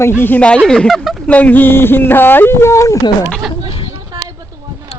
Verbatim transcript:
Nanghihinayang eh. Nanghihinayang.